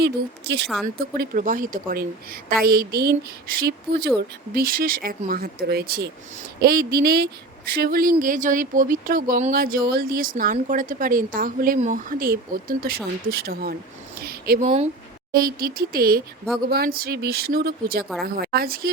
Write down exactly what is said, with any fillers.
রূপকে শান্ত করে প্রবাহিত করেন। তাই এই দিন শিব পুজোর বিশেষ এক মাহাত্ম্য রয়েছে। এই দিনে শিবলিঙ্গে যদি পবিত্র গঙ্গা জল দিয়ে স্নান করাতে পারেন তাহলে মহাদেব অত্যন্ত সন্তুষ্ট হন এবং এই তিথিতে ভগবান শ্রী বিষ্ণুরও পূজা করা হয়। আজকে